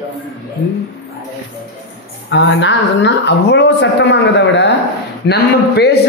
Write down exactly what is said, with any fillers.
நான் சொன்னா அவ்வளோ சத்தமாங்கதை விட நம்ம பேச